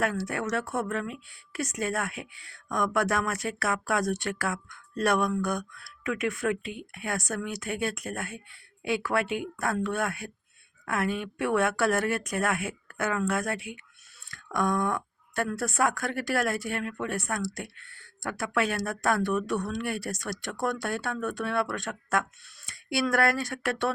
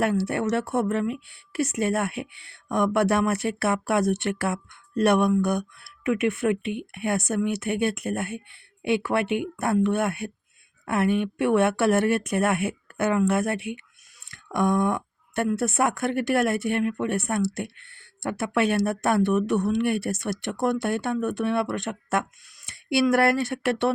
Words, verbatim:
त्यानंतर एवढं खोबरं मी किसलेलं आहे. बदामाचे काप, काजूचे काप, लवंग, टुटी फ्रुटी हे असं मी इथे घेतलेलं आहे. एक वाटी तांदूळ आहेत आणि पिवळा कलर घेतलेला आहे रंगासाठी. त्यानंतर साखर किती घालायची हे मी पुढे सांगते. आता पहिल्यांदा तांदूळ धुवून घ्यायचे स्वच्छ. कोणताही तांदूळ तुम्ही वापरू शकता. इंद्रायणी शक्यतो